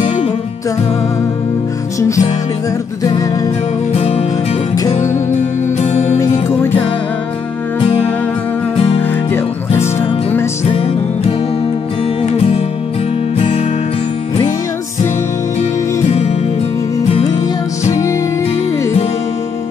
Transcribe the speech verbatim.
senza divertidero porque mi cuidar llevo nuestra promesa de amor ni así